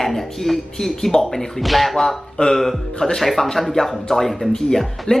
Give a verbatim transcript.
เนี่ยที่ที่ที่บอกไปในคลิปแรกว่าเออเขาจะใช้ฟังก์ชันทุกอย่างของจอยอย่างเต็มที่อะเล่น